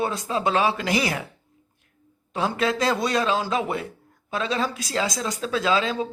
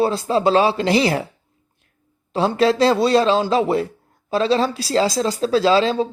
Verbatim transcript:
वो रास्ता ब्लॉक नहीं है तो हम कहते हैं we are on the way. और अगर हम किसी ऐसे रास्ते पे जा रहे हैं वो